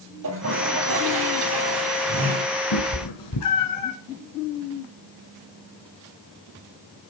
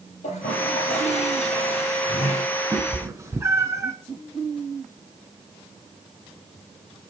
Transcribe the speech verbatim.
(no speech)